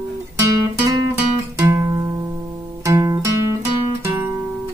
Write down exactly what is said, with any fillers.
(no speech)